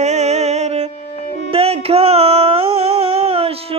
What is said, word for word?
দেখা